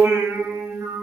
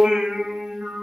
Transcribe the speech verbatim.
Um